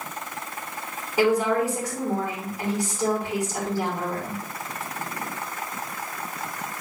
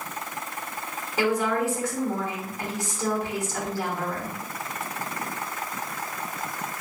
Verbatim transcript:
It was already six in the morning, and he still paced up and down the room.